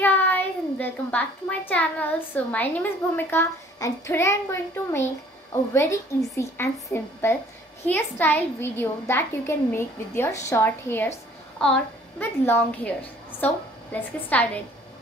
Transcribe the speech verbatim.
Guys, and welcome back to my channel. So my name is Bhumika and today I am going to make a very easy and simple hairstyle video that you can make with your short hairs or with long hairs. So let's get started.